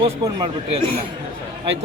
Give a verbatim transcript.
Postpone ಮಾಡಿಬಿಟ್ರಿ ಅದನ್ನು.